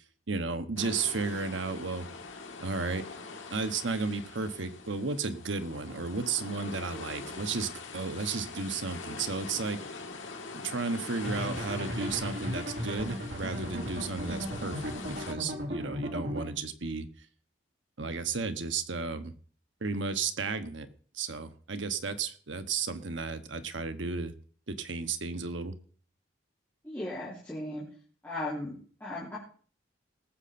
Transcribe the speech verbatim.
You know, just figuring out, well, all right, uh, it's not gonna be perfect, but what's a good one, or what's the one that I like? Let's just oh, let's just do something. So it's like trying to figure out how to do something that's good rather than do something that's perfect, because you know you don't want to just be, like I said, just um, pretty much stagnant. So I guess that's that's something that I try to do to to change things a little. Yeah, same. Um, um,